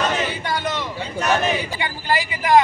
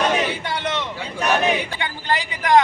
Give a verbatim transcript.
జీతాలు కార్మికుల ఐక్యత